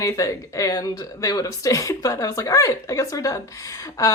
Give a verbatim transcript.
anything and they would have stayed, but I was like, all right, I guess we're done. Um,